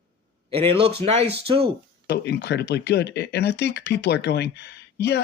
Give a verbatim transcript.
And it looks nice, too. So incredibly good. And I think people are going, yeah,